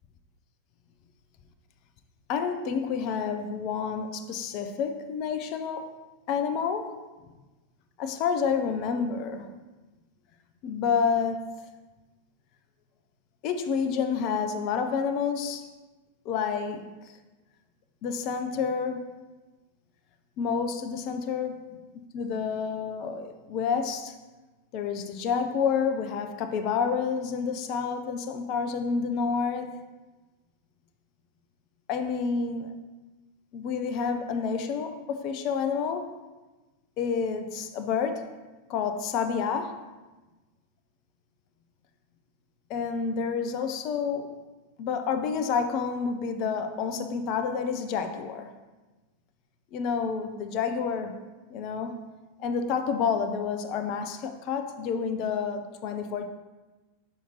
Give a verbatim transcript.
I don't think we have one specific national animal, as far as I remember, but each region has a lot of animals. Like the center, most of the center to the west, there is the jaguar. We have capybaras in the south and some parts in the north. I mean, we have a national official animal. It's a bird called sabia, and there is also, but our biggest icon would be the onça pintada, that is a jaguar. You know, the jaguar, you know, and the tatu bola that was our mascot during the twenty-four.